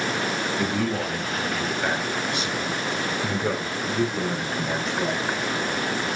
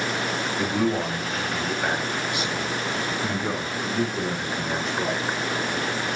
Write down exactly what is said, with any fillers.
The blue line will be the factory facility. And go, you go in and commercial.